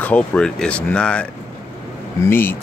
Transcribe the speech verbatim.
culprit is not meat